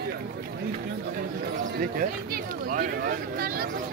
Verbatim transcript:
ठीक है।